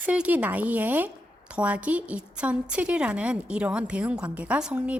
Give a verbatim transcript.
슬기 나이에 더하기 이천칠이라는 이런 대응관계가 성립